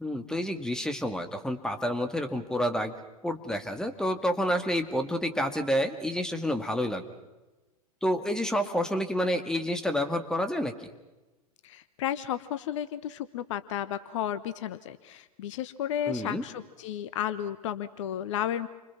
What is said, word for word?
হুম, তো এই যে গ্রীষ্মের সময় তখন পাতার মধ্যে এরকম পোড়া দাগ পড়তে দেখা যায়। তো তখন আসলে এই পদ্ধতি কাজে দেয়, এই জিনিসটা শুনে ভালোই লাগলো। তো এই যে সব ফসলে কি মানে এই জিনিসটা ব্যবহার করা যায় নাকি? প্রায় সব ফসলেই কিন্তু শুকনো পাতা বা খড় বিছানো যায়। বিশেষ করে হুম। শাকসবজি, আলু, টমেটো, লাউয়ের